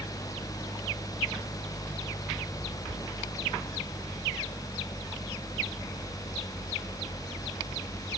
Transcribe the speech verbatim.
(no speech)